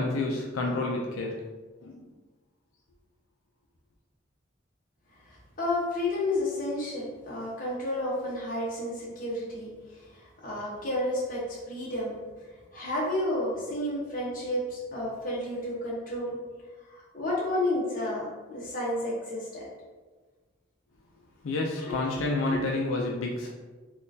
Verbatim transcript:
Confuse control with care. Uh, freedom is essential. Uh, control often hides insecurity. Uh, care respects freedom. Have you seen friendships uh, felt due to control? What warnings uh, signs existed? Yes, constant monitoring was a big sign.